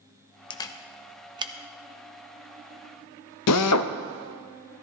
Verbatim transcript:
(no speech)